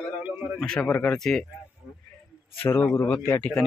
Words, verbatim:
अशा प्रकारचे सर्व गुरुभक्त या ठिकाणी